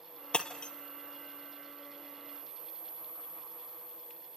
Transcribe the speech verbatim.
(no speech)